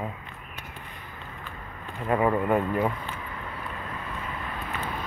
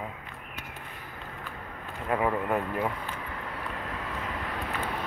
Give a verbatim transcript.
Naroroonan nyo.